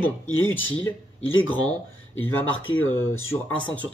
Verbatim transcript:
Bon, il est utile, il est grand, il va marquer euh, sur un centre sur